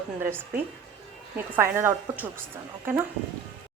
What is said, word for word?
Recipe మీకు final output చూపిస్తాను. ఓకేనా?